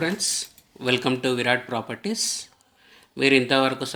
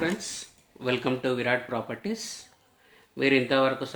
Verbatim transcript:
Friends, welcome to Virat properties. మీరు ఇంతవరకు